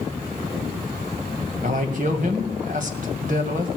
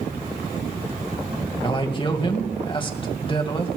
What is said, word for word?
Shall I kill him? Asked Daedalus.